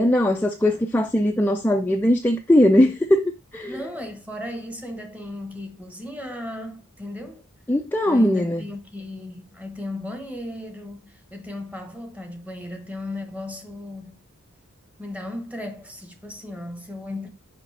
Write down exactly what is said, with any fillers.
Não, essas coisas que facilitam a nossa vida, a gente tem que ter, né? Não, aí fora isso, ainda tenho que cozinhar, entendeu? Então, Ainda menina. tenho que. Aí tem um banheiro. Eu tenho um pavor, tá? De banheiro, eu tenho um negócio. Me dá um treco, se, tipo assim, ó. Se eu entrar.